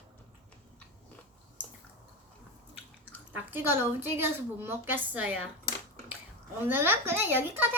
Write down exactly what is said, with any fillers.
낙지가 너무 질겨서 못 먹겠어요. 오늘은 그냥 여기까지